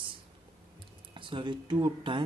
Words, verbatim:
So I have two times